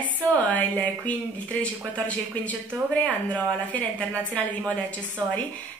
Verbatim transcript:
Adesso il, il tredici, il quattordici e il quindici ottobre andrò alla Fiera Internazionale di Moda e Accessori